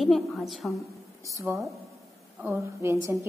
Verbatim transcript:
में आज हम स्वर और व्यंजन के